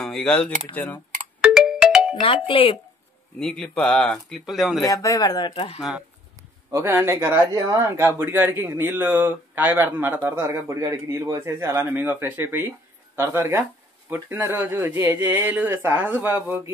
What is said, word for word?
ఈ గాజులు చూపించాను నా క్లిప్ నీ క్లిప్పా క్లిప్పులు ఏముంది అబ్బాయి పెడతా ఓకేనండి. ఇంకా రాజు ఏమో ఇంకా బుడిగాడికి ఇంక నీళ్లు కాగబెడుతుందన్నమాట. త్వర త్వరగా బుడిగాడికి నీళ్లు పోసేసి అలానే మేము ఫ్రెష్ అయిపోయి త్వర త్వరగా పుట్టినరోజు జేజేలు సాహసు బాబుకి